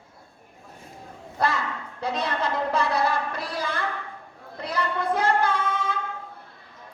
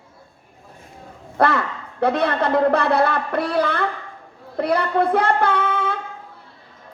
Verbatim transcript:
Lah, jadi yang akan dirubah adalah perilaku. Perilaku siapa?